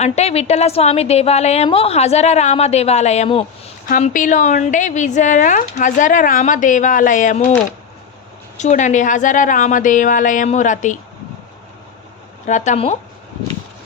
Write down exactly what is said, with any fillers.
అంటే విఠల స్వామి దేవాలయము, హజర రామ దేవాలయము. హంపీలో ఉండే విజర హజర రామ దేవాలయము. చూడండి, హజర రామ దేవాలయము రతి రథము.